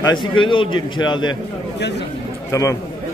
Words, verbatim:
Ersin köyde olacakmış herhalde. Tamam.